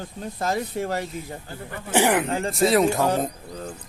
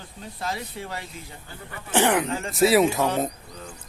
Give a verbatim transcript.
उसमें सारी सेवाएं दी जाती है। सही उठाऊं